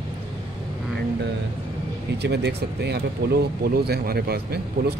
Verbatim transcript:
And नीचे में देख सकते हैं यहाँ पे पोलो पोलोज हैं हमारे पास में। पोलोज